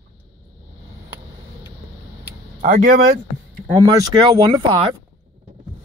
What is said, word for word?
I give it, on my scale, one to five.